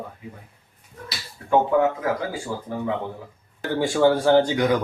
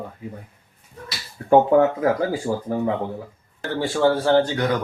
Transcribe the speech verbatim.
Top पर आता घातला मेशो वरती मागवलेला. मेशोवाल्याने सांगायची घरं